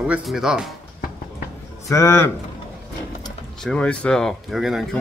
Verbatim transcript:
보겠습니다. 쌤, 질문 있어요. 여기는